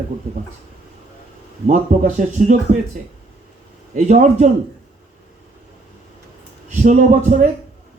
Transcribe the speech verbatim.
করতে পারছে, মত প্রকাশের সুযোগ পেয়েছে। এই যে অর্জন, ষোলো বছরে